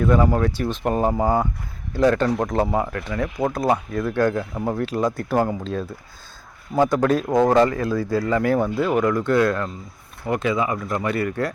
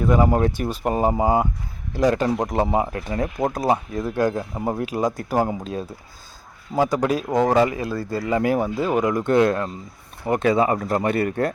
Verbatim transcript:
இதை நம்ம வச்சு யூஸ் பண்ணலாமா இல்லை ரிட்டர்ன் போட்டுடலாமா? ரிட்டர்னே போட்டுடலாம். எதுக்காக? நம்ம வீட்டிலலாம் திட்டு வாங்க முடியாது. மற்றபடி ஓவரால் எழுது இது எல்லாமே வந்து ஓரளவுக்கு ஓகே தான் அப்படின்ற மாதிரி இருக்குது.